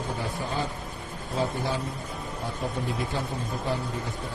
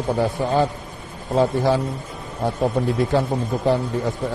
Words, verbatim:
Pada saat pelatihan atau pendidikan pembentukan di S P